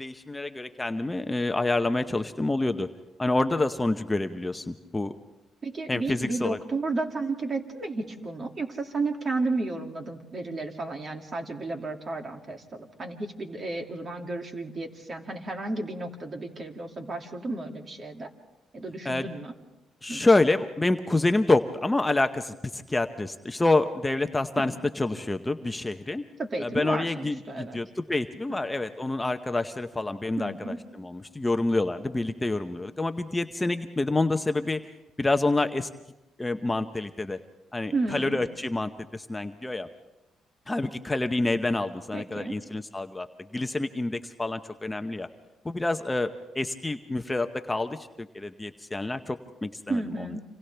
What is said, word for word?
Değişimlere göre kendimi, eee, ayarlamaya çalıştığım oluyordu. Hani, orada da sonucu görebiliyorsun. Bu Peki hem bir bir fiziksel olarak doktor da takip etti mi hiç bunu? Yoksa sen hep kendin mi yorumladın verileri falan, yani sadece bir laboratuvardan test alıp? Hani, hiçbir, eee, uzman görüşü bir diyetisyen, hani, herhangi bir noktada bir kere bile olsa başvurdun mu öyle bir şeye de ya da düşündün Eee, mü? şöyle, benim kuzenim doktor ama alakasız, psikiyatrist. İşte, o devlet hastanesinde çalışıyordu bir şehrin. Tıp Eee, ben eğitimi var oraya gi sonuçta, gidiyor evet. Tıp eğitimi var, evet. Onun arkadaşları falan, benim Hı de hı. arkadaşlarım olmuştu. Yorumluyorlardı, birlikte yorumluyorduk ama bir diyetisyene gitmedim. Onun da sebebi biraz onlar eski, eee, mantalitede. Hani, kalori Hımm. açığı mantalitesinden gidiyor ya. Hâlbuki kaloriyi neyden aldın, sana ne kadar Peki. insülin salgılattı, glisemik indeks falan çok önemli ya. Bu biraz, eee, eski müfredatta kaldığı için Türkiye'de diyetisyenler çok gitmek Hı istemedim hı. onun